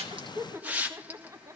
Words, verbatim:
(no speech)